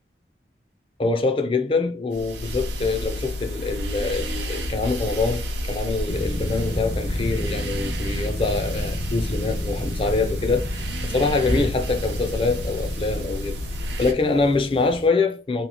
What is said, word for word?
هو شاطر جدا، وبالذات لو شفت ال... ال... ال... كان عامل في رمضان، كان عامل البرنامج بتاعه كان خير يعني، وبيوزع فلوس لناس ومساعدات وكده. بصراحة جميل حتى كمسلسلات أو أفلام أو غيره. ولكن أنا مش معاه شوية في موضوع